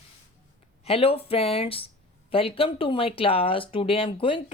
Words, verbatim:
Hello friends, welcome to my class. Today I am going to